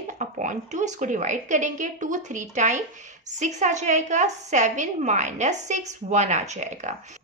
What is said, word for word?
Upon two, इसको divide करेंगे, to three time six आ जाएगा, सेवन माइनस सिक्स वन आ जाएगा।